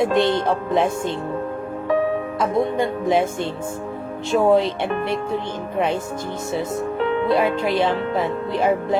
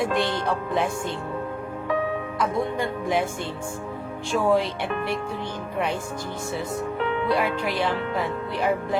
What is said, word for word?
a day of blessing, abundant blessings, joy, and victory in Christ Jesus. We are triumphant. We are blessed.